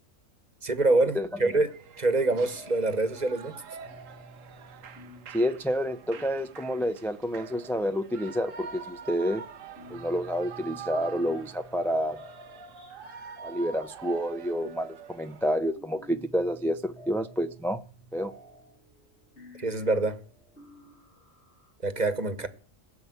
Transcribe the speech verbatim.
Sí, pero bueno, Interesante. chévere, chévere, digamos, lo de las redes sociales, ¿no? Sí, es chévere, toca es como le decía al comienzo, saberlo utilizar, porque si usted pues, no lo sabe utilizar o lo usa para a liberar su odio, malos comentarios, como críticas así destructivas, pues no, feo. Sí, eso es verdad. Ya queda como en casa.